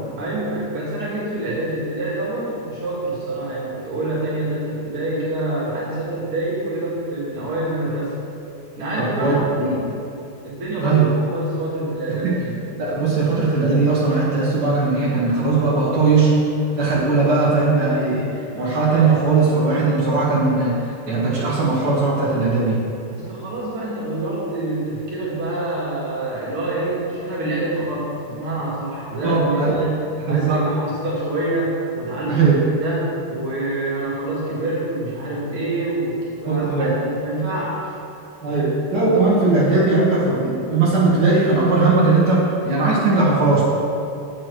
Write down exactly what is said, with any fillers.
تمام. بس انا جيت في الاعدادي الابتدائي دوت مش هقول في الصراحه، يعني كنت اولى تانية تالتة ابتدائي كده لحد سته ابتدائي، كل ده كنت من اوائل المدرسه. نعرف بقى الدنيا باظت خالص فتره الاعدادي. لا بص، هي فترة الإعدادي دي أصلا الواحد تحسه بقى كان إيه، كان خلاص بقى بقى طايش، دخل أولى بقى فاهم بقى إيه، مرحلة تانية خالص. فالواحد بصراحة كان يعني ما كانش أحسن مرحلة بصراحة بتاعت الإعدادي دي. اصل خلاص بقى انت بتروح تفكيرك بقى اللي هو ايه، مش احنا بنلعب وخلاص بمعنى صح، لا اه انت لا عايز بالظبط. تفصل شويه وتعلم من ده، وانا خلاص كبرت ومش عارف ايه و- بالظبط. ما ينفعش. ايوه، لا وكمان في الاعدادي حتى في مثلا ابتدائي كان اكبر همك ان انت يعني عايز تنجح وخلاص.